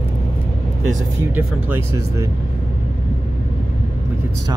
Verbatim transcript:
There's a few different places that we could stop.